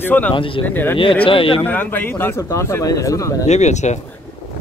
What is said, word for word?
ये अच्छा, ये सुल्तान साहब, ये भी अच्छा है।